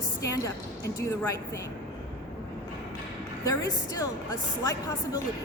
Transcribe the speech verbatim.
stand up and do the right thing. There is still a slight possibility